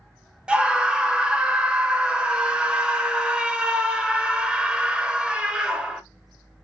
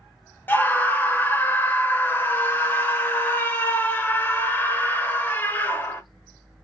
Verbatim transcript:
(no speech)